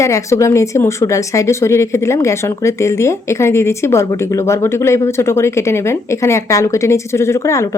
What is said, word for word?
আর একশো গ্রাম নিয়েছি মসুর ডাল, সাইডে সরিয়ে রেখে দিলাম। গ্যাস অন করে তেল দিয়ে এখানে দিয়ে দিচ্ছি বরবটিগুলো। বরবটিগুলো এইভাবে ছোট করে কেটে নেবেন। এখানে একটা আলু কেটে নিয়েছি ছোট ছোট করে, আলুটা